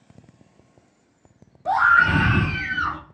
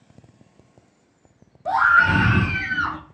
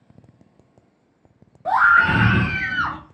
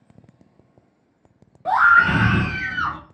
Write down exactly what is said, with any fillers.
(no speech)